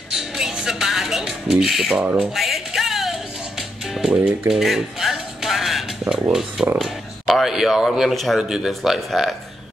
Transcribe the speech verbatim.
Squeeze the bottle. Squeeze the bottle. Away it goes. Away it goes. That was fun. That was fun. Alright, y'all, I'm gonna try to do this life hack.